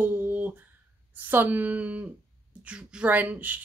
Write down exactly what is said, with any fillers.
all sun drenched,